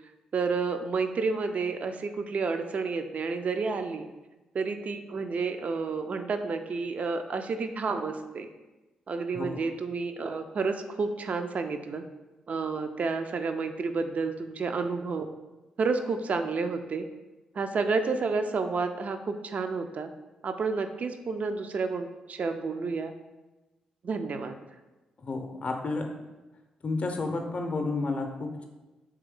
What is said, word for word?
तर अ, मैत्रीमध्ये अशी कुठली अडचण येत नाही आणि जरी आली, तरी ती म्हणजे अ, म्हणतात ना, की अ, अशी ती ठाम असते. अगदी हो, म्हणजे तुम्ही अ, खरंच खूप छान सांगितलं. अ, त्या सगळ्या मैत्रीबद्दल तुमचे अनुभव खरंच खूप चांगले होते. हा सगळ्याच्या सगळा संवाद हा खूप छान होता. आपण नक्कीच पुन्हा दुसऱ्या कोणत्या विषयावर बोलूया. धन्यवाद. हो. आपलं तुमच्यासोबत पण बोलून मला खूप